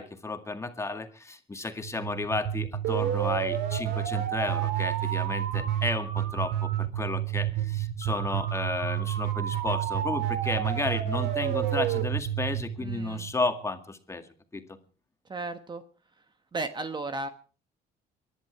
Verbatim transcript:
che farò per Natale, mi sa che siamo arrivati attorno ai cinquecento euro, che effettivamente è un po' troppo per quello che sono, ehm, mi sono predisposto, proprio perché magari non tengo traccia delle spese, quindi non Mh, so quanto ho speso, capito? certo. Beh, allora